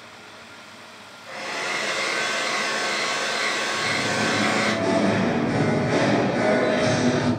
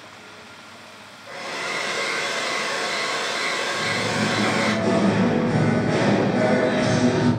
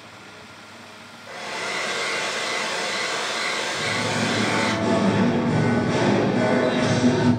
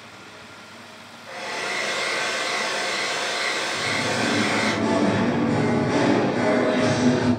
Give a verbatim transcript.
(no speech)